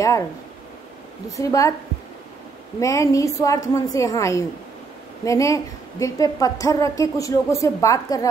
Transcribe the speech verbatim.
यार। दूसरी बात, मैं निस्वार्थ मन से यहाँ आई हूँ। मैंने दिल पे पत्थर रख के कुछ लोगों से बात कर रहा